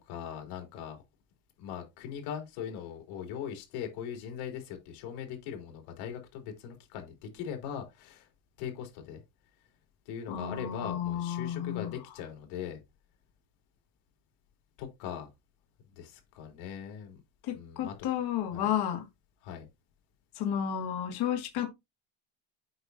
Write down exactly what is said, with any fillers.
か、なんか、まあ、国がそういうのを用意して、こういう人材ですよっていう証明できるものが大学と別の機関でできれば、低コストでっていうのがあれば、もう就職ができちゃうので、とかですかね。ってうん、こあと、とはい。は、はい。その少子化